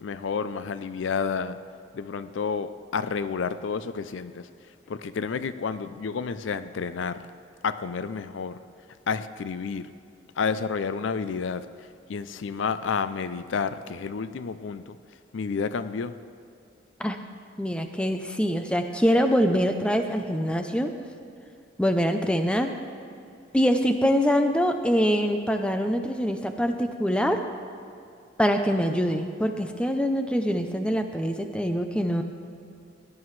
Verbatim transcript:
mejor, más aliviada, de pronto a regular todo eso que sientes. Porque créeme que cuando yo comencé a entrenar, a comer mejor, a escribir, a desarrollar una habilidad y encima a meditar, que es el último punto, mi vida cambió. Ah, mira que sí, o sea, quiero volver otra vez al gimnasio, volver a entrenar y estoy pensando en pagar un nutricionista particular para que me ayude, porque es que a los nutricionistas de la P S te digo que no,